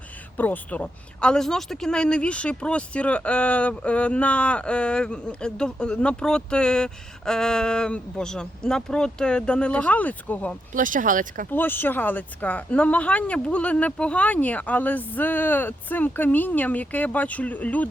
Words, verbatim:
простору. Але знову ж таки найновіший простір е, е, на, е, до, напроти, е, Боже, напроти Данила Галицького. Площа Галицька. Площа Галицька. Намагання були непогані, але з цим камінням, яке я бачу, люди